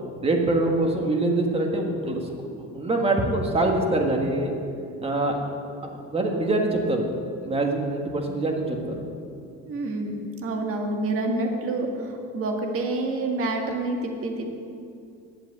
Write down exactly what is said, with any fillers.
Rate పెరగడం కోసం వీళ్ళు ఏం చేస్తారంటే ఉన్న మ్యాటర్ సాగతిస్తారు కానీ కానీ నిజాన్ని చెప్తారు. మ్యాక్సిమం నైంటీ పర్సెంట్ నిజాన్ని చెప్తారు. అవునవును, మీరు అన్నట్లు ఒకటే మ్యాటర్ని తిప్పి తిప్పి